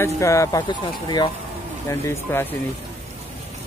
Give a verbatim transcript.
Juga bagus Mas Priyo yang di sebelah sini.